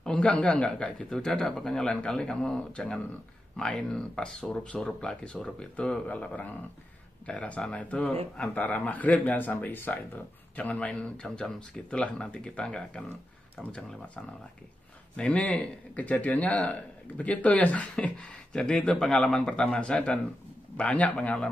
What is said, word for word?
Oh enggak, enggak, enggak kayak gitu. Udah, udah, pokoknya lain kali kamu jangan main pas surup-surup lagi. Surup itu kalau orang daerah sana itu maghrib. Antara maghrib ya sampai isya itu. Jangan main jam-jam segitulah, nanti kita nggak akan, kamu jangan lewat sana lagi. Nah ini kejadiannya begitu ya. Jadi itu pengalaman pertama saya dan banyak pengalaman